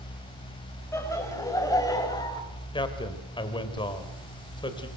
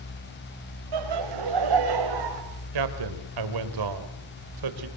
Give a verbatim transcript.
"Captain," I went on, touching